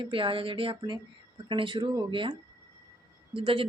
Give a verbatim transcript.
ਪਿਆਜ਼ ਆ ਜਿਹੜੇ ਆਪਣੇ ਪੱਕਣੇ ਸ਼ੁਰੂ ਹੋ ਗਏ ਆ। ਜਿੱਦਾਂ ਜਿੱਦਾਂ